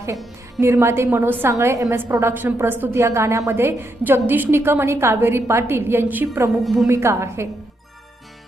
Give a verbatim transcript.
आहे। निर्माते Manoj Sangle M S production प्रस्तुत या गाण्यामध्ये जगदीश निकम आणि कावेरी पाटील यांची प्रमुख भूमिका आहे।